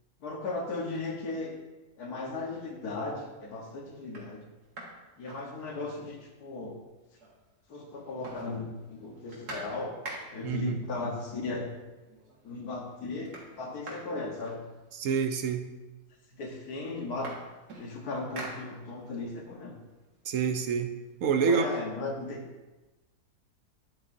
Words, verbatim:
Agora o karatê eu diria que é mais na agilidade, é bastante agilidade. E é mais um negócio de tipo, se fosse para colocar no contexto real, eu diria que o karatê seria não bater, bater ser correto, sabe? Sim, sim. Se defende, bate, deixa o cara um pouco tonto ali, você é correto. Sim, sim. Pô, legal. É, não é